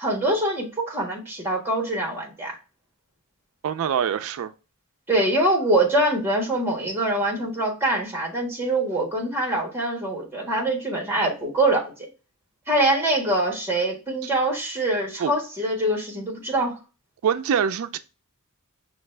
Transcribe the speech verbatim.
很多时候你不可能匹到高质量玩家。哦，那倒也是。对，因为我知道你昨天说某一个人完全不知道干啥，但其实我跟他聊天的时候，我觉得他对剧本杀也不够了解，他连那个谁冰雕是抄袭的这个事情都不知道。关键是这